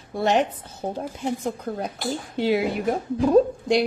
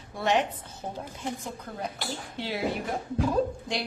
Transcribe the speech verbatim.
Let's hold our pencil correctly. Here you go. Boop. There